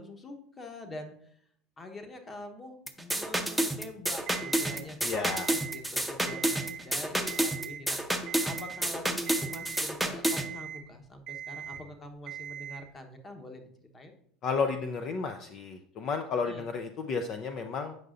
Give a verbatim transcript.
langsung suka dan akhirnya kamu menembak istilahnya Iya. gitu dari lagu ini. Nah, apakah lagu itu masih jadi favorit kamu, Kak, sampai sekarang? Apakah kamu masih mendengarkannya, Kak? Boleh diceritain? Kalau didengerin masih, cuman kalau Mmm. didengerin itu biasanya memang